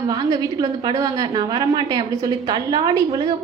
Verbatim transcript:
வாங்க வீட்டுக்குள்ள வந்து படுவாங்க, நான் வரமாட்டேன் அப்படி சொல்லி தள்ளாடி விழுக